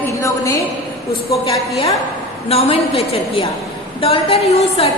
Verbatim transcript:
इन लोग ने उसको क्या किया, नॉमेनक्लेचर किया। Dalton used